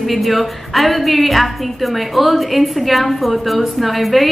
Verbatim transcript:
video, I will be reacting to my old Instagram photos. Now, I very